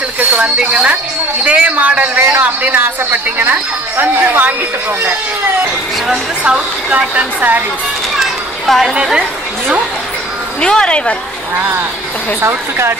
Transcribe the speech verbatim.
சில்க்குக்கு வந்தீங்கன்னா இதே மாடல் வேணும் அப்படின்னு ஆசைப்பட்டீங்கன்னா வந்து வாங்கிட்டு போங்க. இது வந்து south cotton saris. New new arrival south cotton